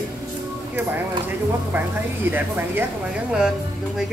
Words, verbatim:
Các bạn là xe Trung Quốc, các bạn thấy gì đẹp các bạn giác các bạn gắn lên.